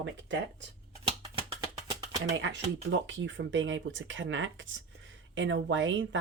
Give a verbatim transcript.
karmic debt. It may actually block you from being able to connect in a way